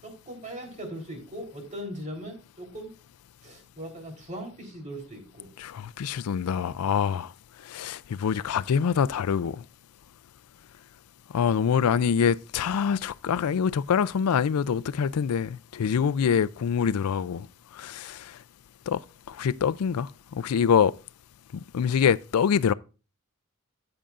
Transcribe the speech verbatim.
조금 빨간기가 돌 수 있고 어떤 지점은 조금 뭐랄까 주황빛이 돌 수도 있고. 주황빛이 돈다. 아 이 뭐지 가게마다 다르고. 아 너무 어려. 아니 이게 차 젓가락 이거 젓가락 손만 아니면 또 어떻게 할 텐데. 돼지고기에 국물이 들어가고. 떡 혹시 떡인가? 혹시 이거 음식에 떡이 들어?